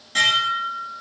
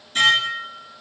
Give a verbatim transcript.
(no speech)